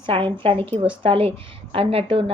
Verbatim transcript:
సాయంత్రానికి వస్తాలే అన్నట్టు